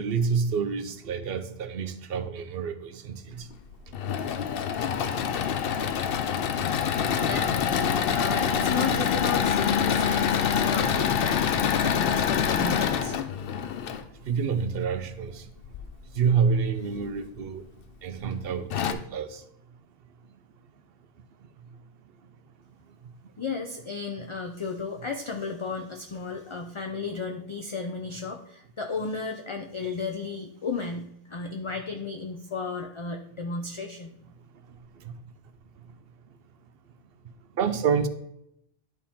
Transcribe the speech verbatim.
Little stories like that that makes travel memorable, isn't it? Definitely. Uh, it's not just about seeing new sights, it's about interacting with unexpected moments. Speaking of interactions, did you have any memorable encounter with locals? Yes, in uh, Kyoto, I stumbled upon a small uh, family run tea ceremony shop. The owner, an elderly woman, uh, invited me in for a demonstration. That sounds